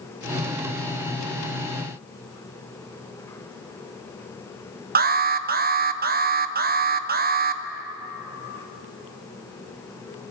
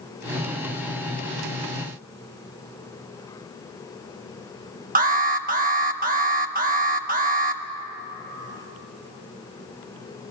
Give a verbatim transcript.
(no speech)